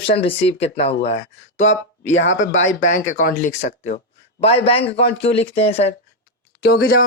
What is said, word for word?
Option receive कितना हुआ है, तो आप यहाँ पे बाय बैंक अकाउंट लिख सकते हो। बाय बैंक अकाउंट क्यों लिखते हैं सर? क्योंकि जब